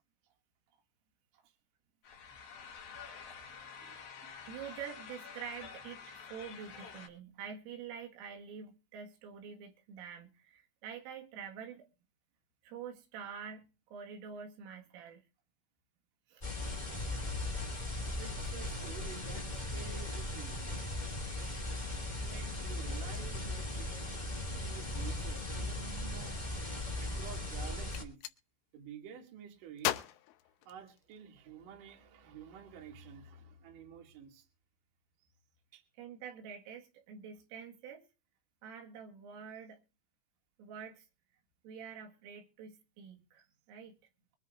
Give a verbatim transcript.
You just described it so beautifully. I feel like I lived the story with them, like I traveled through star corridors myself. It's a story that stays with you. It makes you realize that humanity is reaching across galaxies. The biggest mysteries are still human human connections and emotions. And the greatest distances are the word words we are afraid to speak, right?